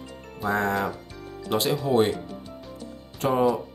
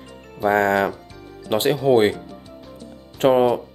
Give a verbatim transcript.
và nó sẽ hồi cho